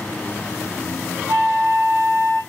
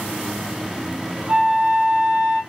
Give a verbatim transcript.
(no speech)